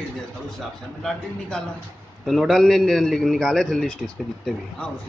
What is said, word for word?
देता हूँ, उससे आपसे हमने लालटेन निकाला। तो नोडल ने निकाले थे लिस्ट इसके जितने भी। हाँ।